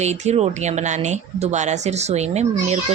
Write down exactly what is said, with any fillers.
गई थी रोटियां बनाने दोबारा से रसोई में। मेरे को